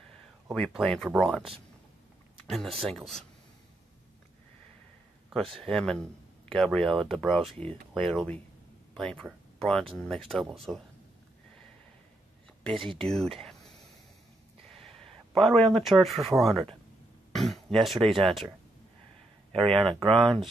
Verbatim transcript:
will be playing for bronze in the singles. Of course, him and Gabriela Dabrowski later will be playing for bronze in the mixed doubles. So, busy dude. Broadway on the charts for four hundred. Yesterday's answer. Ariana Grande